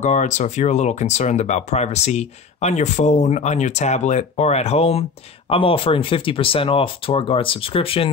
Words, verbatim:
guard. So if you're a little concerned about privacy on your phone, on your tablet, or at home, I'm offering fifty percent off TourGuard subscription.